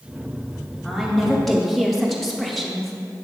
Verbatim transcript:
I never did hear such expressions.